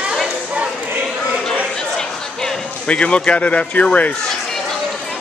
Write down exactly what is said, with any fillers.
We can look at it after your race.